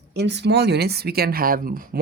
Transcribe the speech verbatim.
In small units, we can have